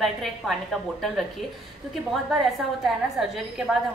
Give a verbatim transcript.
better एक पानी का बोतल रखिए, क्योंकि बहुत बार ऐसा होता है ना सर्जरी के बाद